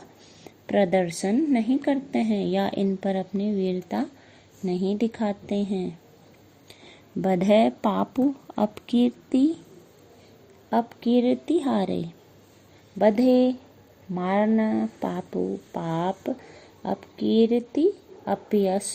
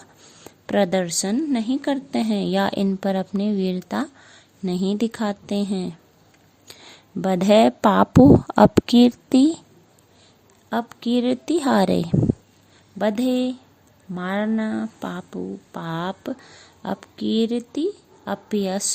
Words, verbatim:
प्रदर्शन नहीं करते हैं या इन पर अपनी वीरता नहीं दिखाते हैं। बधै पापु अपकीर्ति अपकीर्ति हारे। बधे मारना, पापु पाप, अपकीर्ति अपयश